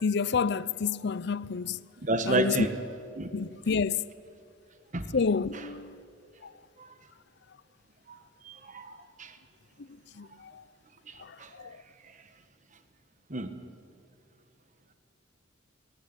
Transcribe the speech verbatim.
It's your fault that this one happens. And Gaslighting. yes, so Hmm.